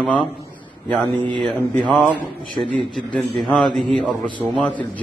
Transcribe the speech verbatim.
يعني انبهار شديد جدا بهذه الرسومات الجديدة.